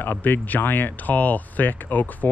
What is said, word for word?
A big, giant, tall, thick oak forest.